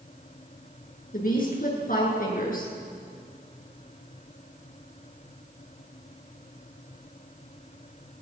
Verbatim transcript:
The beast with five fingers.